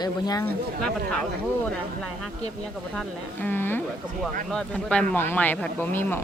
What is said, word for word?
เออบ่ยังลาบปะเถาโหนะลายห้าเก็บเนี่ยกับบ่ทันแล้วอืมกระบวงร้อยไปไปหม่องใหม่ผัดบ่มีหม่อง